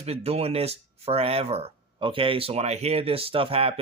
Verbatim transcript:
been doing this forever. Okay, so when I hear this stuff happen,